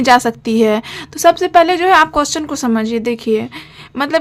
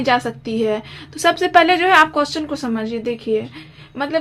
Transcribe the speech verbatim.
जा सकती है। तो सबसे पहले जो है आप क्वेश्चन को समझिए। देखिए मतलब